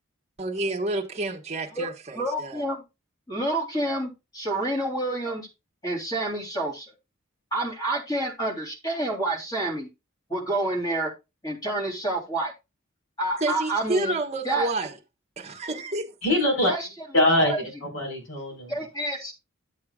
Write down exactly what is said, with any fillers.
Oh yeah, Little Kim jacked her face Little up. Kim, Little Kim, Serena Williams, and Sammy Sosa. I mean, I can't understand why Sammy would go in there and turn himself white. Because he I still mean, don't look that, white. He looked like he died and nobody told him. They did,